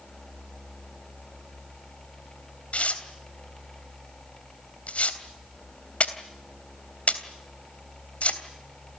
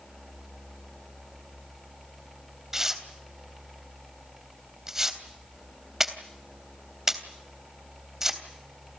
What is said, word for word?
(no speech)